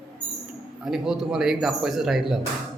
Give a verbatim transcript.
आणि हो तुम्हाला एक दाखवायचं राहिलं